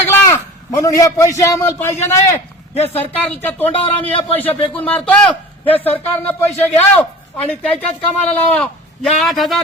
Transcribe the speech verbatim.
म्हणून हे पैसे आम्हाला पाहिजे नाही. हे सरकारच्या तोंडावर आम्ही हे पैसे फेकून मारतो. हे सरकारनं पैसे घ्याव आणि त्याच्याच कामाला लावा. या आठ हजार